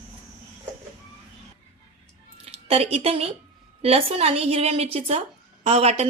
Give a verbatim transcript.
तर इथे मी लसूण आणि हिरव्या मिरचीचं वाटण